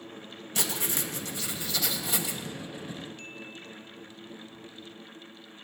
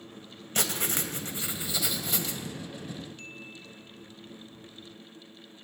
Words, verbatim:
(no speech)